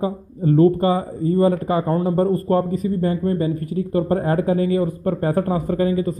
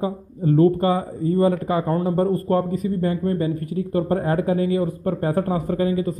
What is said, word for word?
का लूप का e wallet का अकाउंट नंबर, उसको आप किसी भी बैंक में बेनिफिशियरी के तौर पर ऐड कर लेंगे और उस पर पैसा ट्रांसफ़र करेंगे तो